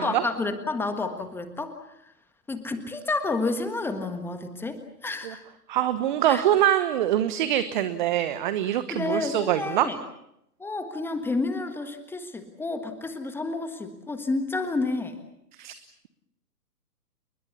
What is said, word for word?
아까 그랬다? 나도 아까 그랬다? 그, 그 피자가 왜 생각이 안 나는 거야, 대체? 아, 뭔가 흔한 음식일 텐데. 아니, 이렇게 뭘 그래, 수가 있나? 흔해. 어, 그냥 배민으로도 시킬 수 있고, 밖에서도 사 먹을 수 있고, 진짜 흔해.